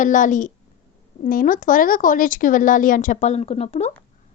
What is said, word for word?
వెళ్ళాలి, నేను త్వరగా కాలేజ్కి వెళ్ళాలి అని చెప్పాలనుకున్నప్పుడు